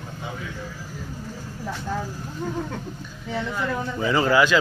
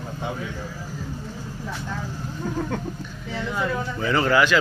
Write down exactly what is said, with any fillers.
Bueno, gracias.